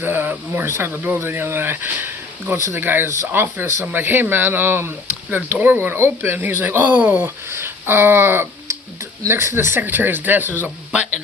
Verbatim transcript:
Uh, more inside the building, and I go to the guy's office. I'm like, hey man, um, the door won't open. He's like, oh, uh, next to the secretary's desk there's a button.